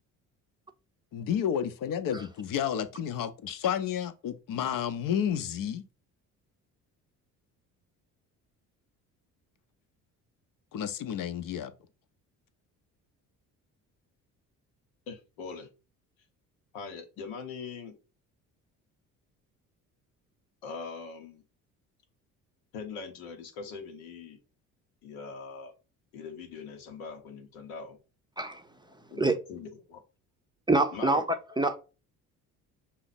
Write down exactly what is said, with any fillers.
ndio walifanyaga vitu vyao, lakini hawakufanya maamuzi. Kuna simu inaingia hapo. Eh, pole. Haya, jamani, um, headline tunadiscuss hivi ni ya ile video inayosambaa kwenye mtandao. Le, na, naomba na